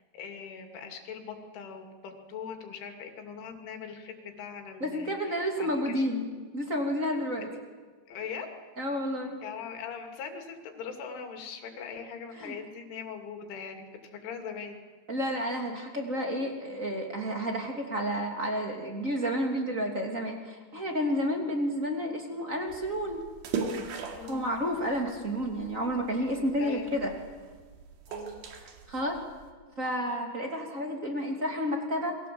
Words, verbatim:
آآ بأشكال بَطّة وبطوط ومش عارفة إيه، كنا نقعد نعمل الخيط بتاعها على بس أنتِ ال عارفة إن ده لسه على الخشب. موجودين، لسه موجودين لحد دلوقتي. بجد؟! آه والله. يا لهوي! أنا من ساعة ما سِبت الدراسة وأنا مش فاكرة أي حاجة من الحاجات دي إن هي موجودة يعني، كنت فاكراها زمان. لا، لأ، أنا هاضحكِك بقى إيه، آآ ه هاضحّكِك على على جيل زمان وجيل دلوقتي زمان، إحنا كان زمان بالنسبة لنا اسمه قلم السنون، هو معروف قلم السنون يعني عمره ما كان ليه اسم تاني غير أيوه. كده. إمم. خلاص؟ ف فلقيت واحدة صاحبتي بتقول لي: "ما أنتِ رايحة المكتبة"